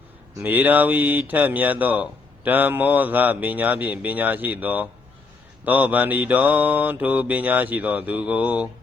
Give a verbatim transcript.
မေရာဝီထက်မြတ်သောဓမ္မောသပညာဖြင့်ပညာရှိသောသောဗန္ဒီတော်ထိုပညာရှိသောသူကို